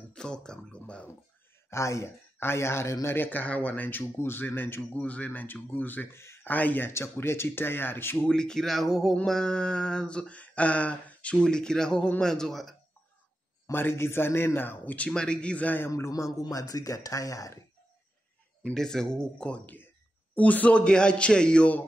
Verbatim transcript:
Toka mlomangu. Haya, haya harenaria kahawa na njuguze na njuguze na njuguze. Haya chakuria chitayari. Shughuli kirahoho manzo. Ah, shughuli kirahoho manzo. Marigizane na uchimarigiza ya mlomangu maziga tayari. Indeze huko koge. Usoge hacheyo.